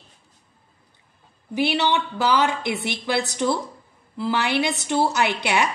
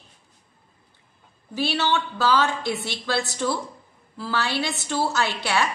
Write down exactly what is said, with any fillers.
V naught bar is equals to minus two I cap